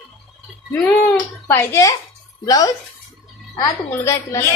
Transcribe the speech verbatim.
हम्म पाहिजे ब्लाऊज हा तू मुलगा आहे तुला